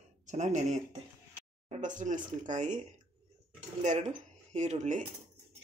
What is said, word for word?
ಚೆನ್ನಾಗಿ ನೆನೆಯುತ್ತೆ. ಎರಡು ಹಸಿರು ಮೆಣಸಿನಕಾಯಿ, ಒಂದೆರಡು ಈರುಳ್ಳಿ,